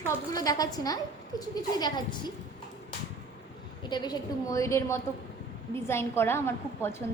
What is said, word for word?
সবগুলো দেখাচ্ছি না, কিছু কিছুই দেখাচ্ছি। এটা বেশ একটু ময়ূরের মতো ডিজাইন করা, আমার খুব পছন্দ।